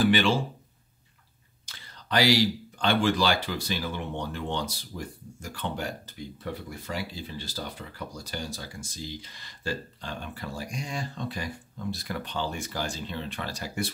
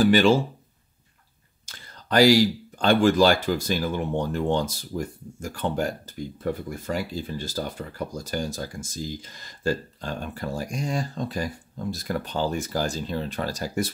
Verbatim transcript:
the middle. I I would like to have seen a little more nuance with the combat, to be perfectly frank. Even just after a couple of turns, I can see that uh, I'm kind of like, eh, okay, I'm just going to pile these guys in here and try to attack this